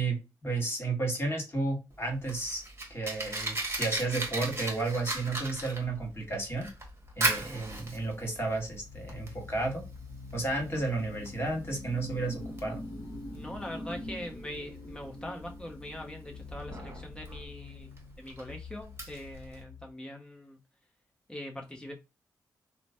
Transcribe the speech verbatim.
Pues en cuestiones tú antes que si hacías deporte o algo así, ¿no tuviste alguna complicación eh, en, en lo que estabas este, enfocado? O sea, antes de la universidad, antes que no estuvieras ocupado. No, la verdad es que me, me gustaba el básquetbol, me iba bien. De hecho, estaba en la selección de mi, de mi colegio. Eh, también eh, participé